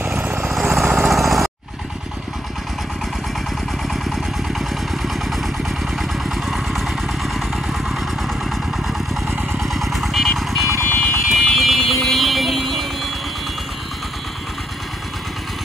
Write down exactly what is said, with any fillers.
(no speech)